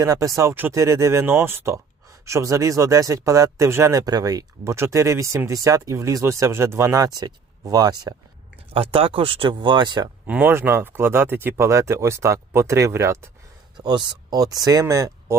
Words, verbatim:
Ти написав чотири дев'яносто, щоб залізло десять палет, ти вже не правий, бо чотири вісімдесят і влізлося вже дванадцять, Вася. А також ще, Вася, можна вкладати ті палети ось так, по три в ряд. Ось оцими